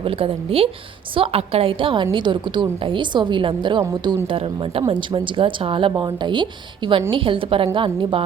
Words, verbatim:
కదండి. సో అక్కడైతే అవన్నీ దొరుకుతూ ఉంటాయి. సో వీళ్ళందరూ అమ్ముతూ ఉంటారనమాట. మంచి మంచిగా చాలా బాగుంటాయి. ఇవన్నీ హెల్త్ పరంగా అన్నీ బాగా